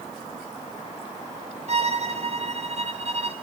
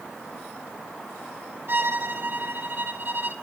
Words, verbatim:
(no speech)